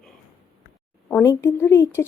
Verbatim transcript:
অনেক দিন ধরে ইচ্ছে